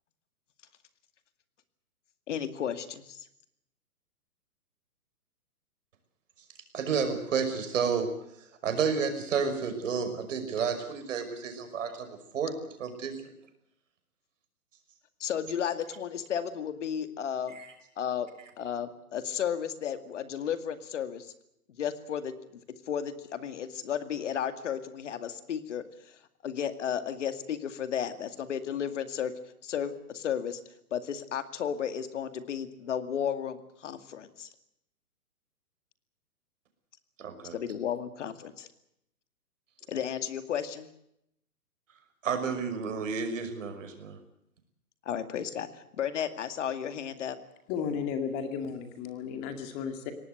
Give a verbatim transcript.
Any questions? I do have a question. So I know you had the service was um I think July twenty-third, but say something for October fourth or something different. So July the twenty-seventh will be uh, uh, uh, a service that a deliverance service just for the it's for the I mean it's going to be at our church, and we have a speaker a guest, uh, a guest speaker for that. That's going to be a deliverance ser- ser- service. But this October is going to be the War Room Conference. It's Okay. going to be the War Room Conference. Did I answer your question? I remember you. Oh, yeah, yes, ma'am. Yes, ma'am. All right, praise God. Burnett, I saw your hand up. Good morning, everybody. Good morning. Good morning. I just want to say